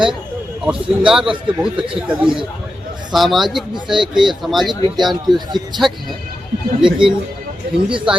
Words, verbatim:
और श्रृंगार रस के बहुत अच्छे कवि हैं। सामाजिक विषय के, सामाजिक विज्ञान के शिक्षक हैं, लेकिन हिंदी साहित्य